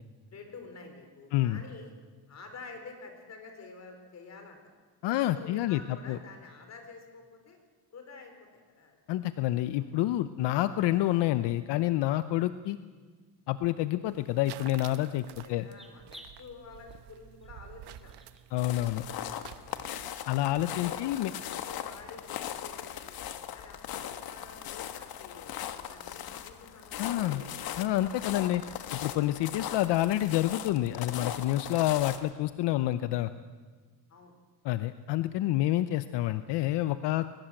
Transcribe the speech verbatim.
రెండు ఉన్నాయి మీకు. హ్మ్. కానీ ఆదా అయితే ఖచ్చితంగా చేయవ చేయాలంటారు. ఆ! డబ్బులు చెయ్యాలి కాకుండా తప్పదు. దాన్ని ఆదా చేసుకోకపోతే వృధా అయిపోతాయి కదా! అంతే కదండీ. ఇప్పుడు నాకు రెండు ఉన్నాయండి. కానీ నా కొడుక్కి అప్పుడు తగ్గిపోతాయి కదా! ఇప్పుడు నేను ఆదా అది చేయకపోతే. కదా! మన నెక్స్ట్ వాళ్ళకి గురించి కూడా ఆలోచించాలి కదా! అవునవును. అలా ఆలోచించి మె వాళ్ళు చేస్తే అదంతా కూడా వేస్ట్ అయిపోయేది. దానివల్ల నీటి ఆ! సంరక్షణ ఆ! జరుగుతుంది. అంతే కదండీ. ఇప్పుడు కొన్ని సిటీస్‌లో అది ఆల్రెడీ జరుగుతుంది. అది మనకి న్యూస్‌లో వాటిలో చూస్తూనే ఉన్నాం కదా! అవును. అదే. అందుకని మేమేం చేస్తామంటే ఒక